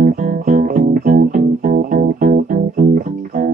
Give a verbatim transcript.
(no speech)